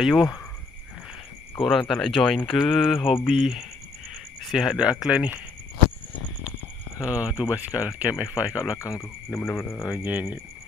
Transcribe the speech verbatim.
Ayo, korang tak nak join ke hobi sihat dan aklan ni? Ha, tu basikal Camp F five kat belakang tu. Benda-benda